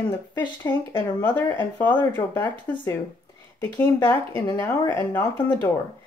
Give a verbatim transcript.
in the fish tank, and her mother and father drove back to the zoo. They came back in an hour and knocked on the door.